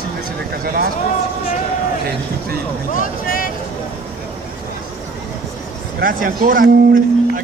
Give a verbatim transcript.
Sindaci del Casalasco e di tutti i comitati. Grazie ancora.